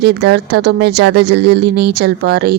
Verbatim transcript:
दर्द था तो मैं ज़्यादा जल्दी जल्दी नहीं चल पा रही